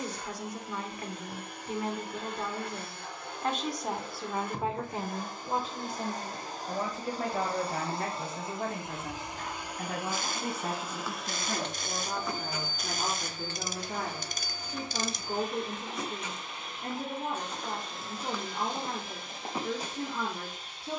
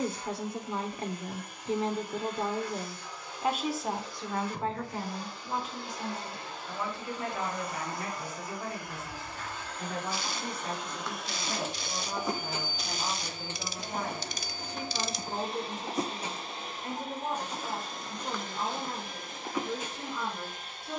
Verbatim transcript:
His presence of mind anyway, demanded little Dolly Ray, as she sat, surrounded by her family, watching the sunset. I want to give my daughter a diamond necklace as a wedding present, and I want it to be set as a picture of milk or a marshmallow and offered to the donor child. She plunged boldly into the stream, into the water splashing and foaming all around her, urged him onward, till